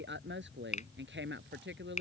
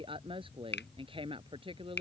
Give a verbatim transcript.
the utmost glee and came out particularly